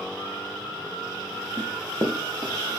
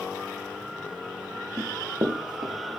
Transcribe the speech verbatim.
(no speech)